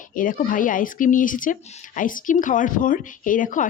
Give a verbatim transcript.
এই দেখো ভাই আইসক্রিম নিয়ে এসেছে। আইসক্রিম খাওয়ার পর এই দেখো